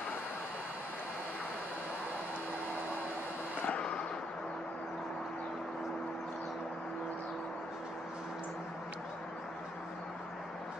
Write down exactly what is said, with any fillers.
(no speech)